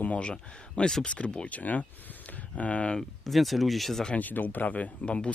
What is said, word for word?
może. No i subskrybujcie, nie? Więcej ludzi się zachęci do uprawy bambusu.